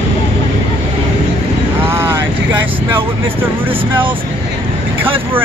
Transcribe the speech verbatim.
Ah, do you guys smell what Mister Ruda smells? Because we're